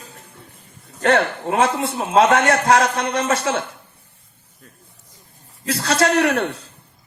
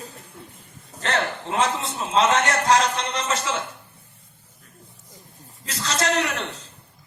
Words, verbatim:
Evet, hurmatlı Müslüman, madaniyet tarihanadan başladı. Biz kaçan öğreniyoruz?